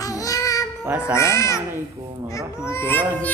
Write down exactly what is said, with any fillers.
Wassalamualaikum warahmatullahi